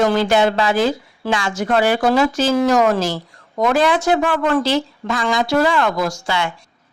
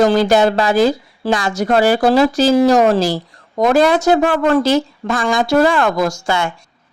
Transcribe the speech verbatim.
জমিদার বাড়ির নাচঘরের কোনো চিহ্নও নেই, পড়ে আছে ভবনটি ভাঙাচোরা অবস্থায়।